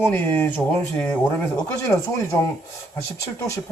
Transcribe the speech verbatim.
수온이 조금씩 오르면서 엊그제는 수온이 좀 한 십칠 도, 십팔 도